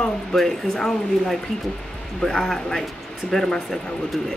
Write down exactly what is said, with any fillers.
but because I don't really like people, but I like to better myself, I will do that.